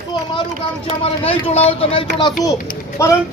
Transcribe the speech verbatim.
અમારું કામ છે, અમારે નહીં જોડાવું તો નહીં જોડાશું, પરંતુ